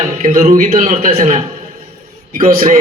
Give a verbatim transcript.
কিন্তু রুগী তো নড়তেছে না। কি কস রে?